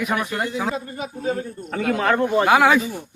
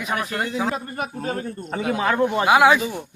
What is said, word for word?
আমি কি মারবো? না না